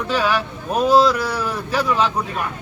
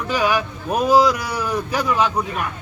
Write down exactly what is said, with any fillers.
ஒவ்வொரு தேர்தல் வாக்குறுதிக்கும்